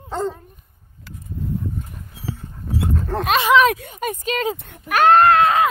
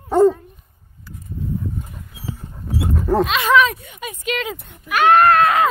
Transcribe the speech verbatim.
I scared him. Ah!